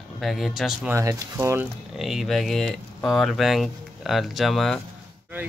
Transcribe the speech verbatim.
ব্যাগে চশমা, হেডফোন, এই ব্যাগে পাওয়ার ব্যাংক আর জামা।